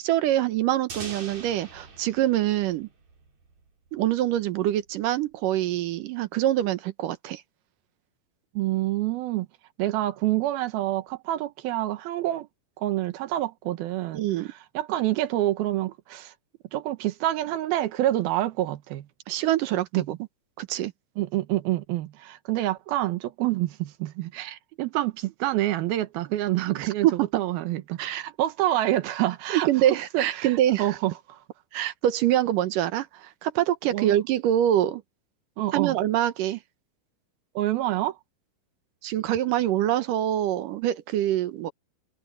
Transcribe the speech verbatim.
시절에 한 이만 원 돈이었는데 지금은 어느 정도인지 모르겠지만 거의 한 그 정도면 될 것 같아. 음. 내가 궁금해서 카파도키아 항공권을 찾아봤거든. 음. 약간 이게 더 그러면 조금 비싸긴 한데 그래도 나을 것 같아. 시간도 음. 절약되고. 그치? 응응응응응. 근데 약간 조금 약간 비싸네. 안 되겠다. 그냥 나 그냥 저거 타고 가야겠다. 버스 타고 가야겠다. 근데 버스. 근데 어. 더 중요한 건 뭔 줄 알아? 카파도키아 그 뭐? 열기구 타면 어어. 얼마 하게? 얼마야? 지금 가격 많이 올라서 회 그 뭐